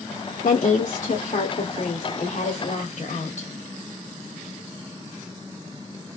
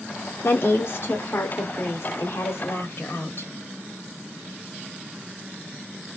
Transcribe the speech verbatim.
Then Ace took heart of grace and had his laughter out.